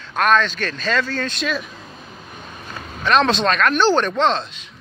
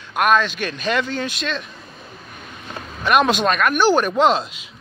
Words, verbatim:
eyes getting heavy and shit. And I was like, I knew what it was.